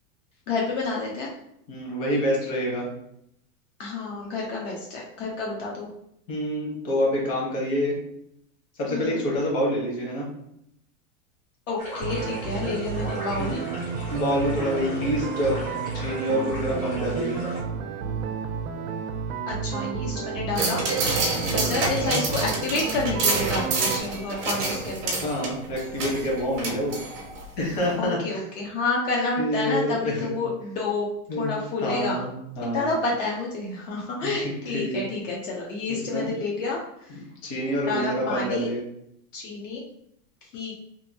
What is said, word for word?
घर पे बना देते हैं। हम्म, वही बेस्ट रहेगा। हाँ, घर का बेस्ट है, घर का बता दो। हम्म तो आप एक काम करिए, सबसे पहले एक हम्म। छोटा सा बाउल ले लीजिए, है ना। ओके ठीक है, ले लिया मैंने बाउल। बाउल में थोड़ा ईस्ट और चीनी और गुड़ गरम पानी डालिए। अच्छा, यीस्ट मैंने डाला। मतलब एंजाइम को एक्टिवेट करने के लिए डालना है चीनी और पानी उसके अंदर। हाँ, एक्टिवेट क्या मॉम है वो। ओके ओके, हाँ करना होता है ना, तभी तो वो डो थोड़ा फूलेगा। हाँ इतना हाँ। तो पता है मुझे। हाँ ठीक है ठीक है, चलो यीस्ट मैंने ले लिया। चीनी और गुड़ डाला गरम पानी पानी। डालिए। चीनी। ठीक